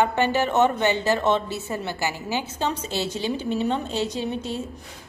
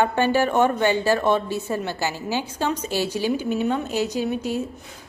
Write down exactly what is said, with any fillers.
carpenter or welder or diesel mechanic. Next comes age limit. Minimum age limit is